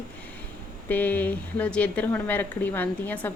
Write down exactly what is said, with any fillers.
ਤੇ ਲੋ ਜੀ ਇੱਧਰ ਹੁਣ ਮੈਂ ਰੱਖੜੀ ਬੰਨ੍ਹਦੀ ਆ ਸਭ